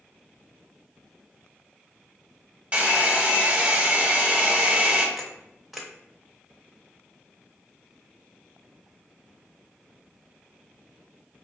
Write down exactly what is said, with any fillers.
(no speech)